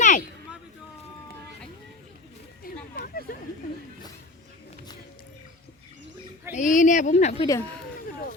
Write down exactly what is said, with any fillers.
này. Ini bún nào phía đường.